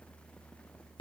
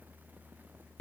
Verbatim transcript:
(no speech)